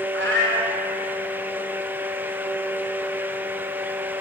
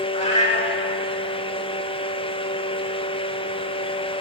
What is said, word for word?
(no speech)